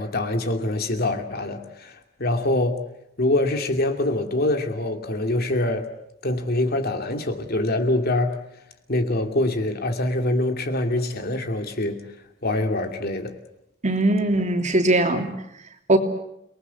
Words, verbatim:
打完球可能洗澡啥的。然后如果是时间不怎么多的时候，可能就是跟同学一块打篮球，就是在路边那个过去二三十分钟吃饭之前的时候去玩一玩之类的。嗯，是这样。我